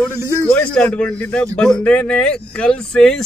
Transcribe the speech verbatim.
कोई स्टंट नहीं था, बंदे ने कल से